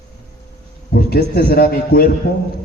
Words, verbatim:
Porque este será mi cuerpo